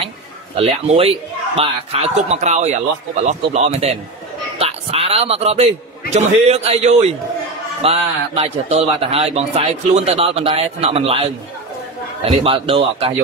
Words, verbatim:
lẹ muối bà khá cúp mà cao à lót cúp bà lót cúp ló mấy tên tạ xá đó mà cọp đi trong hiếc ai vui bà đại trở tôi bà ta hai bằng sai luôn tới đó bên đây nó mình lại để đi bà đồ cả